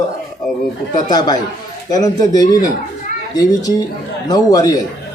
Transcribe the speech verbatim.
प्रथा आहे. त्यानंतर देवीने देवीची नऊ वारी आहे.